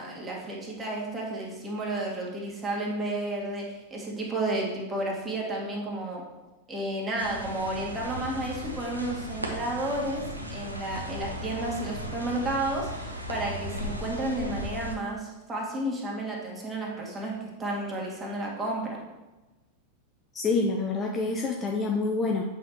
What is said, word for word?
la flechita esta, que es el símbolo de reutilizable en verde, ese tipo de tipografía también como, eh, nada, como orientarlo más a eso y poner unos señaladores en, la, en las tiendas y los supermercados para que se encuentren de manera más fácil y llamen la atención a las personas que están realizando la compra. Sí, la verdad que eso estaría muy bueno.